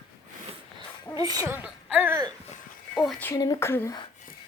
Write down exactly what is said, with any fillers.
Düşüyordu. Oh, çenemi kırdı.